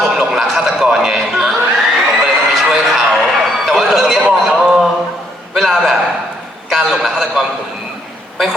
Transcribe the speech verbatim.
ผมหลงรักฆาตกรไงผมก็เลยต้องไปช่วยเขาแต่ว่าเรื่องนี้เวลาแบบการหลงรักฆาตกรผม